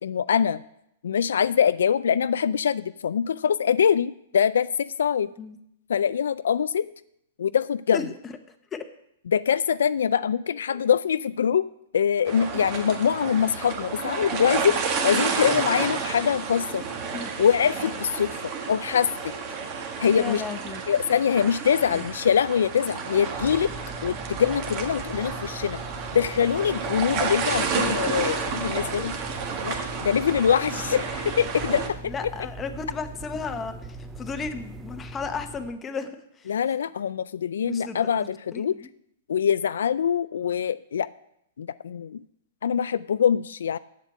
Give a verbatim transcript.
انه انا مش عايزه اجاوب لان انا ما بحبش اكذب، فممكن خلاص اداري، ده ده السيف سايد، فلاقيها اتقمصت وتاخد جنب. ده كارثه تانية بقى، ممكن حد ضافني في جروب آه، يعني مجموعه هم اصحابنا اصلا اتجوزت عايزين يتكلموا معايا في حاجه خاصه وعرفت بالصدفه او حست هي يا مش لهوي. هي ثانيه، هي مش تزعل، مش يا لهوي هي تزعل، هي تجيلك وتجيلنا كلنا وتخلينا في وشنا. دخلوني الجروب اللي انتوا عاملينه بالنسبه لي ده ليفل الوحش. لا انا كنت بحسبها فضولي مرحله احسن من كده. لا لا لا هم فضوليين مش لأبعد الحدود للدرجه. ويزعلوا ولا لا، م- انا ما بحبهمش يعني.